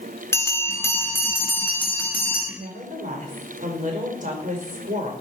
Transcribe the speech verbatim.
Nevertheless, the little duckless squirrel